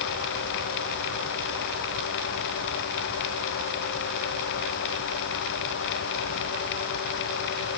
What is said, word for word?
(no speech)